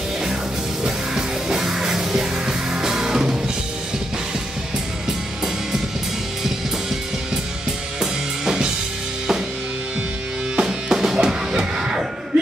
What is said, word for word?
(no speech)